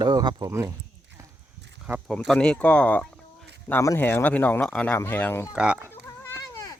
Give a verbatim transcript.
เด้อครับผมนี่ครับผมตอนนี้ก็น้ำมันแห้งนะพี่น้องเนาะน้ำแห้งกะ